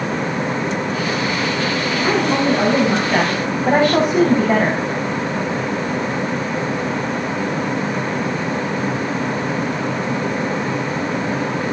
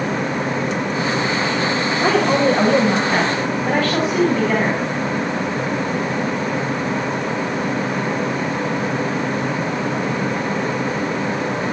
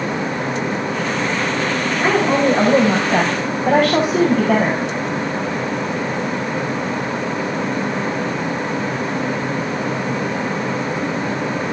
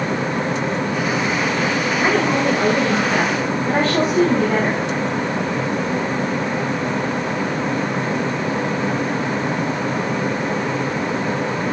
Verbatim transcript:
I have only a little knock left, but I shall soon be better.